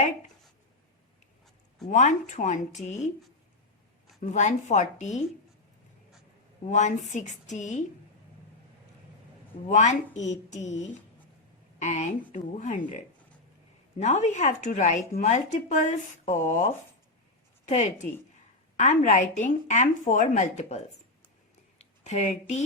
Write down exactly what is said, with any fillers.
one twenty, one forty, one sixty, one eighty and two hundred. Now we have to write multiples of thirty. I am writing M for multiples. thirty